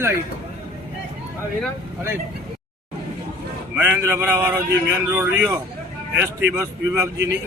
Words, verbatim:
Mahendra બરાવારોજી main road રહ્યો ST bus વિભાગજી